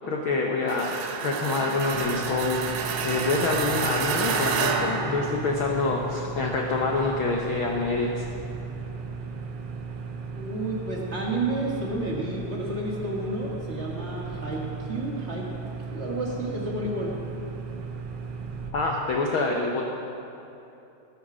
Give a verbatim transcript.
Creo que voy a retomar algunos de mis hobbies eh, desde algún año. Yo estoy pensando en retomar uno que dejé a medias. Uy, pues anime solo me vi, bueno, solo he visto uno, se llama Haikyuu, Haikyuu, algo así, es de voleibol. Ah, ¿te gusta el voleibol?